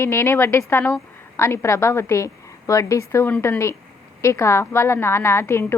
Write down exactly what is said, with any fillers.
నేనే వడ్డిస్తాను అని ప్రభావతి వడ్డిస్తూ ఉంటుంది. ఇక వాళ్ళ నాన్న తింటూ